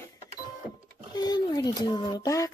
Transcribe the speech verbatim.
And we're going to do a little back